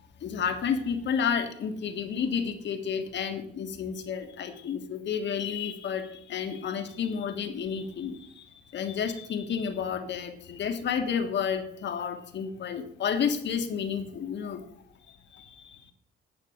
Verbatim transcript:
Jharkhand's people are incredibly dedicated and sincere, I think. So they value effort and honestly more than anything. So and just thinking about that, so that's why their work, thought, simple, always feels meaningful, you know.